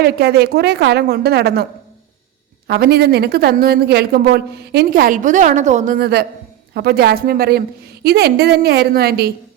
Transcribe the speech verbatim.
വെക്കാതെ കുറെ കാലം കൊണ്ടു നടന്നു. അവനിത് നിനക്ക് തന്നു എന്ന് കേൾക്കുമ്പോൾ എനിക്ക് അത്ഭുതമാണ് തോന്നുന്നത്. അപ്പോൾ ജാസ്മിൻ പറയും, ഇത് എൻ്റെ തന്നെയായിരുന്നു ആൻറ്റി.